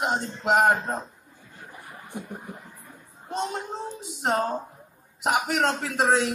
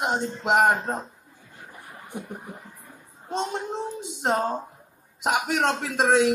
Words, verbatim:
di bathok. Wong menungso. Sak pira pintere